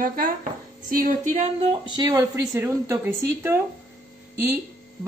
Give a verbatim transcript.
Acá sigo estirando, llevo al freezer un toquecito y